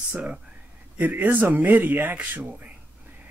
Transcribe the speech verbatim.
So it is a MIDI actually.